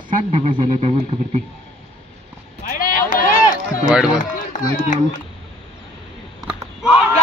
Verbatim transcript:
सात धावा झाल्या त्या वर्गावरती. Wide ball wide ball